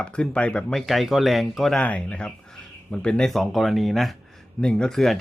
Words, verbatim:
ขับขึ้นไปแบบไม่ไกลก็แรงก็ได้นะครับมันเป็นได้สองกรณีนะหนึ่งก็คือ